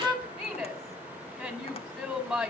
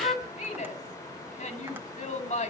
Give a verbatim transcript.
Penis, can you fill my